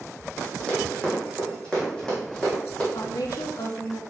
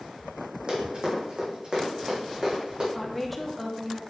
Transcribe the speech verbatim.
Automation open